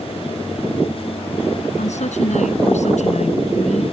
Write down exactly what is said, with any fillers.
On such a night, or such a night, we